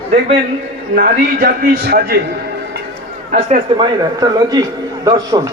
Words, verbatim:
দেখবেন নারী জাতি সাজে আস্তে আস্তে মায়েরা একটা লজিক দর্শন